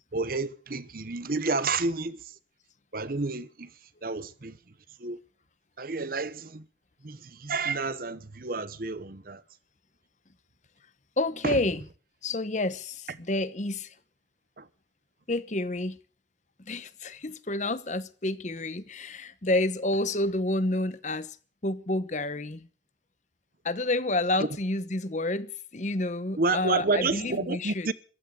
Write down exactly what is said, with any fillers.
or heard Pekiri. Maybe I've seen it, but I don't know if if that was Pekiri. So can you enlighten me, the listeners and the viewers well on that? Okay. So yes, there is Pekiri. It's, it's pronounced as Pekiri. There is also the one known as Pokbogari. I don't know if we're allowed to use these words. You know, We're, we're, uh, we're I just believe we're we just should. using